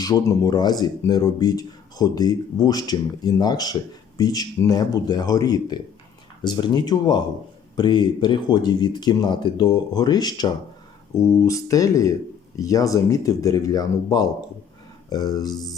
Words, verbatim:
В жодному разі не робіть ходи вужчими, інакше піч не буде горіти. Зверніть увагу, при переході від кімнати до горища у стелі я замітив дерев'яну балку.